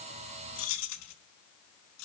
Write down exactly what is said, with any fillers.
(no speech)